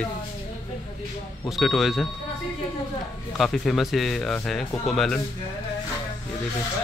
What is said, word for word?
उसके टॉयज़ हैं, काफ़ी फेमस ये हैं कोको मेलन, ये देखें।